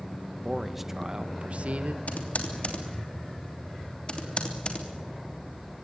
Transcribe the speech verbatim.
Borey's trial proceeded.